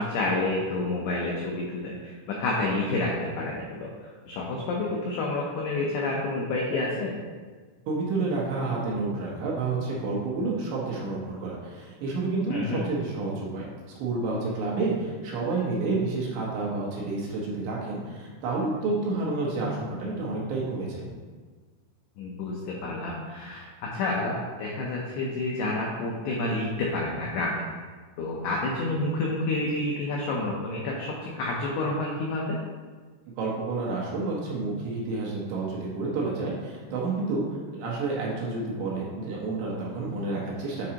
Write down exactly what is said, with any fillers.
চাইলে তো মোবাইলে ছবি তুলে বা খাতায় লিখে রাখতে পারেন এগুলো। সহজভাবে তথ্য সংরক্ষণের এছাড়া আর কোনো উপায় কি আছে? ছবি তুলে রাখা, হাতে নোট রাখা বা হচ্ছে গল্পগুলো শব্দে সংরক্ষণ করা, এসবই কিন্তু হুম, হুম। সবচেয়ে সহজ উপায়। স্কুল বা হচ্ছে ক্লাবে সবাই মিলে বিশেষ খাতা বা হচ্ছে ডেস্কে যদি রাখেন, তাহলে তথ্য হারানোর যে আশঙ্কাটা এটা অনেকটাই কমে যায়। উম বুঝতে পারলাম। আচ্ছা, দেখা যাচ্ছে যে যারা পড়তে বা লিখতে পারে না গ্রামে, তো তাদের জন্য মুখে, মুখে এই যে ইতিহাস সংরক্ষণ এটা সবচেয়ে কার্যকর হয় কিভাবে? গল্প বলার আসর বা হচ্ছে মৌখিক ইতিহাসের দল যদি গড়ে তোলা যায়, তখন কিন্তু আসলে একজন যদি বলেন যে অন্যরা তখন মনে রাখার চেষ্টা করে।